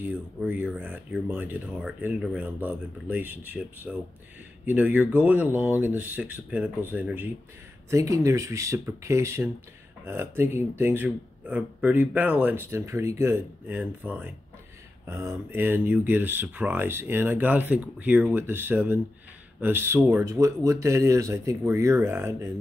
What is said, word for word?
you, where you're at, your mind and heart, in and around love and relationships. So, you know, you're going along in the Six of Pentacles energy, thinking there's reciprocation, uh, thinking things are, are pretty balanced and pretty good and fine. Um, and you get a surprise. And I got to think here with the Seven of Swords, what, what that is, I think where you're at, and